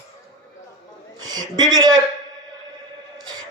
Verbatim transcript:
বিবি রে